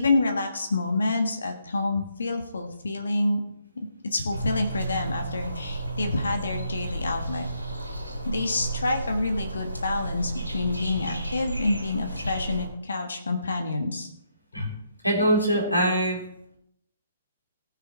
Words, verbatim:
Even relaxed moments at home feel fulfilling. It's fulfilling for them after they've had their daily outlet. They strike a really good balance between being active and being affectionate couch companions. And also, I